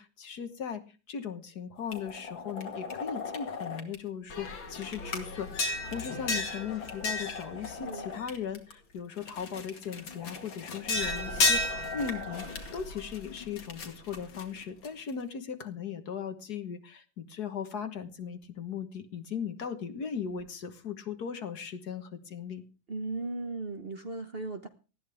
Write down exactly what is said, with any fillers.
其实在这种情况的时候呢，也可以尽可能的就是说及时止损。同时像你前面提到的，找一些其他人，比如说淘宝的剪辑啊，或者说是有一些运营，都其实也是一种不错的方式。但是呢，这些可能也都要基于你最后发展自媒体的目的，以及你到底愿意为此付出多少时间和精力。嗯，你说的很有道